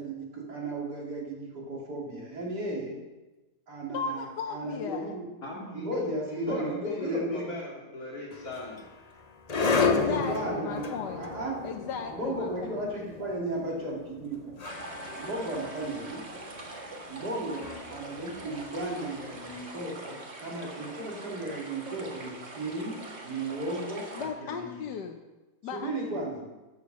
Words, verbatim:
anaugagaji jikokofobia, yaani yeye ana anajaribu ngoja sikiliza niongee ambaye anakutolerate sana. Exactly my point. Exactly. Bongo kwa kile wanachokifanya ni ambacho hamkijui. Bongo anafanya Bongo anajaribu kujana kama kile kile ya mtoto ni uongo. But aren't you? But ni kwanza